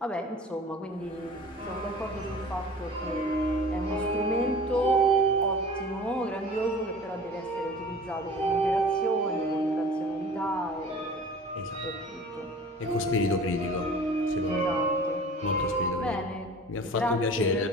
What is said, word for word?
Vabbè, insomma, quindi siamo d'accordo sul fatto che è uno strumento ottimo, grandioso, che però deve essere utilizzato con moderazione, con razionalità e esatto. per tutto. E con spirito critico, secondo me. Esatto. Molto spirito critico. Bene. Mi ha fatto Grazie. piacere.